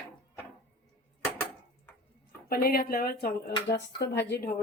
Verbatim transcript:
पनीर घातल्यावर जास्त भाजी ढवळ